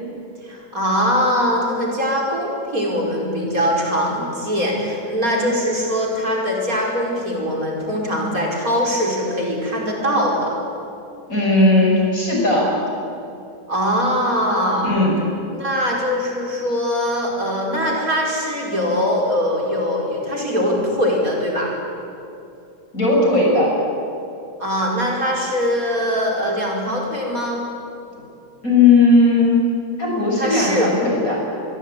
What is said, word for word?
啊，它的加工品我们比较常见，那就是说它的加工品我们通常在超市是可以看得到的。嗯，是的。啊，嗯。那就是说，呃，那它是有呃有它是有腿的，对吧？有腿的。啊，那它是呃两条腿吗？嗯，它不是它两条腿是的。